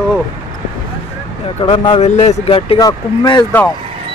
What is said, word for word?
ఎక్కడన్నా వెళ్ళేసి గట్టిగా కుమ్మేద్దాం.